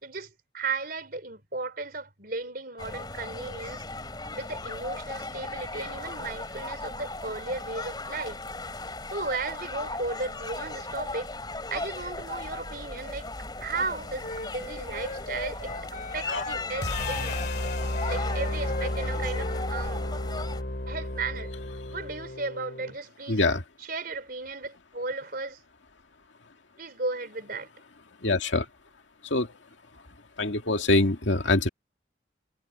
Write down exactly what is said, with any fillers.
It just highlight the importance of blending modern convenience with the emotional stability and even mindfulness of the earlier ways of life. So as we go further beyond this topic, I just want to know your opinion, like how does busy lifestyle it affects the health in like every aspect in a kind of um, health manner. What do you say about that? Just please Yeah, share your opinion with all of us. Please go ahead with that. yeah, sure. So thank you for saying uh, answer.